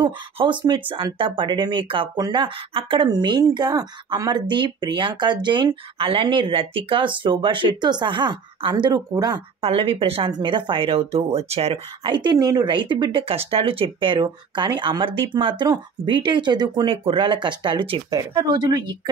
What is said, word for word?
House mates అంతా పడడమే కాకుండా అక్కడ మెయిన్గా అమర్దీప్, ప్రియాంక జైన్, అలానే రతిక, శోభా శెట్టితో సహా అందరూ కూడా పల్లవి ప్రశాంత్ మీద ఫైర్ అవుతూ వచ్చారు. అయితే నేను రైతు బిడ్డ కష్టాలు చెప్పారు, కానీ అమర్దీప్ మాత్రం బీటెక్ చదువుకునే కుర్రాల కష్టాలు చెప్పాడు. రోజులు ఇక్కడ